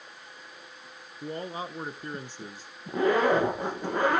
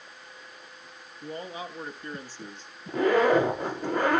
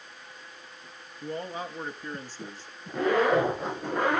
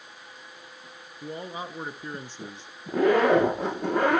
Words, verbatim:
To all outward appearances.